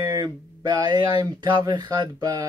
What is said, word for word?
בעיה עם תו אחד ב...